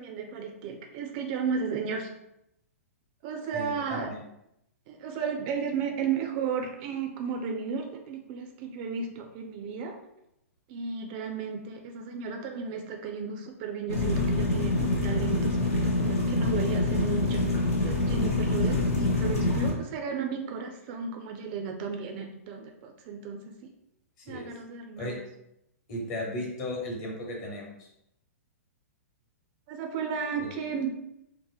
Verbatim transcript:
de Paritiac. Es que yo amo a ese señor. O Sí, sea, también. o sea, él es me- el mejor eh, como revisor de películas que yo he visto en mi vida. Y realmente esa señora también me está cayendo súper bien. Yo siento que ella tiene un talento súper capaz que no debería hacer mucho. Jennifer Lawrence, pero se ganó mi corazón como Yelena también en Don the Pots. Entonces sí, me da Sí ganas es. de verlos los Oye, dos. ¿y te has visto El tiempo que tenemos? Esa fue la El- que